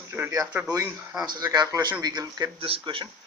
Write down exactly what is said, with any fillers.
After doing uh, such a calculation, we will get this equation.